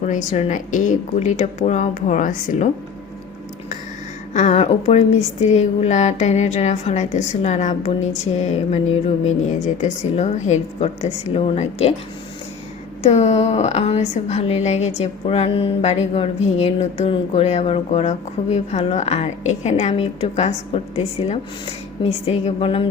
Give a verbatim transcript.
করেছিল না, এই গুলিটা পুরো ভরা ছিল। আর উপরে মিস্ত্রি এগুলা টেনে টেনে ফেলাইতেছিল, আর আব্বু নিচে মানে রুমে নিয়ে যেতেছিল, হেল্প করতেছিল ওনাকে। তো আমার কাছে ভালোই লাগে যে পুরান বাড়িঘর ভেঙে নতুন করে আবার গড়া খুবই ভালো। আর এখানে আমি একটু কাজ করতেছিলাম, মিস্ত্রিকে বললাম